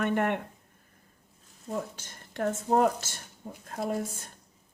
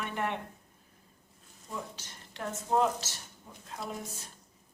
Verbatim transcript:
find out what does what, what colours